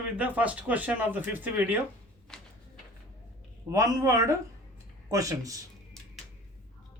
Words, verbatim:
With the first question of the fifth video, one word questions.